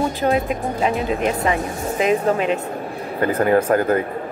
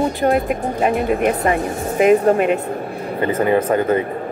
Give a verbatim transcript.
Mucho este cumpleaños de diez años, ustedes lo merecen. Feliz aniversario, te digo.